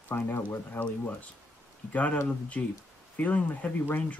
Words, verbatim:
find out where the hell he was. He got out of the Jeep, feeling the heavy rain